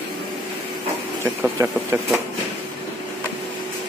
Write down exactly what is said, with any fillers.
Cakep, cakep, cakep.